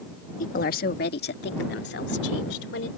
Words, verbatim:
People are so ready to think themselves changed when in